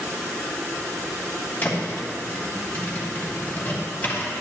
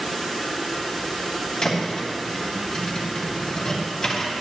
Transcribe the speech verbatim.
(no speech)